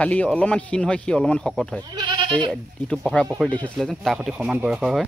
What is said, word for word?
খালি অলপমান ক্ষীণ হয় সি অলপমান শকত হয় এই ইটো পখৰা পখৰি দেখিছিলে যেন তাৰ সৈতে সমান বয়সৰ হয়